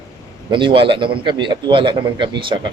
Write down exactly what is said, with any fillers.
naniwala naman kami at tiwala naman kami sa